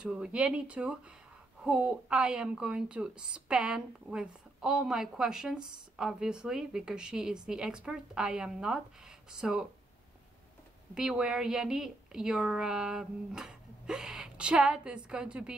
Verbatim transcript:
to Jenny too, who I am going to spam with all my questions, obviously, because she is the expert, I am not. So beware, Jenny, your um, chat is going to be